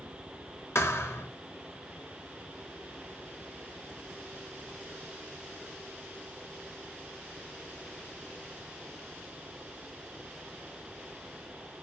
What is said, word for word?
(no speech)